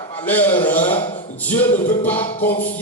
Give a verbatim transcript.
Dieu ne peut pas confier